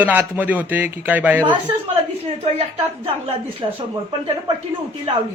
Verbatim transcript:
आतमध्ये होते की काय बाहेर होते? मला दिसले तो एकटाच चांगला दिसला समोर, पण त्यानं पट्टी नव्हती लावली.